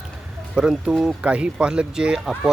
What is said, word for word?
परंतु काही पालक जे अपवाद